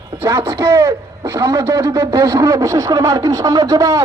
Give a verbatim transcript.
আজকে সাম্রাজ্যবাদীদের দেশগুলো, বিশেষ করে মার্কিন সাম্রাজ্যবাদ